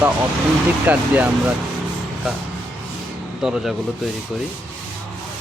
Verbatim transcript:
Authentic কাঠ দিয়ে আমরা দরজাগুলো তৈরি করি।